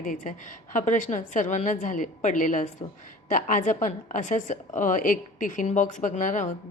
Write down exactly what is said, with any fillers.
द्यायचं आहे, हा प्रश्न सर्वांनाच झाले पडलेला असतो. तर आज आपण असाच एक टिफिन बॉक्स बघणार आहोत